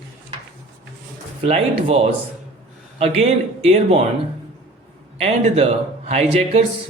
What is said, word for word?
Flight was again airborne and the hijackers